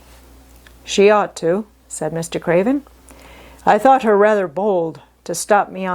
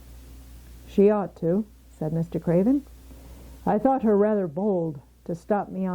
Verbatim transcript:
"She ought to," said Mister Craven. "I thought her rather bold to stop me on